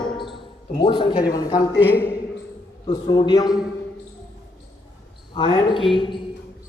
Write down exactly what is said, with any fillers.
तो मोल संख्या जब निकालते हैं तो सोडियम आयन की